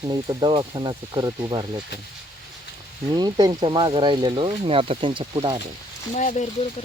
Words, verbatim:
मी इथं दवाखान्याचं करत उभारलं तर मी त्यांच्या मागं राहिलेलो, मी आता त्यांच्या पुढे आलो. माझ्या बरोबर